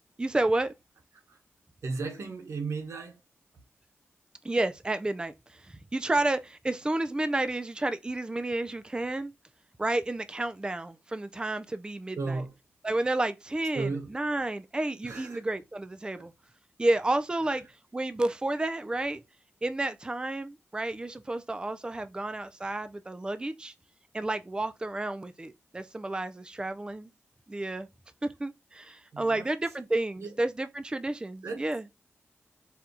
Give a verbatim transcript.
You said what? Exactly in midnight. Yes, at midnight. You try to, as soon as midnight is, you try to eat as many as you can, right? In the countdown from the time to be midnight. So Like when they're like ten, so nine, eight, you eating the grapes under the table. Yeah, also like when before that, right? In that time, right, you're supposed to also have gone outside with a luggage and like walked around with it. That symbolizes traveling. Yeah. I'm like, there are what? different Yeah, things. There's different traditions. Yeah. that's